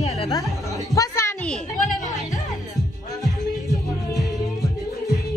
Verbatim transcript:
खोर्सानी